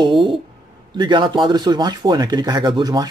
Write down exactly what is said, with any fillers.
ou ligar na tomada do seu smartphone, aquele carregador de smartphone.